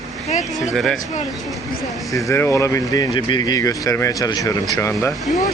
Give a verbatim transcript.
Evet, sizlere çok güzel. Sizlere olabildiğince bilgiyi göstermeye çalışıyorum şu anda. Yoğurt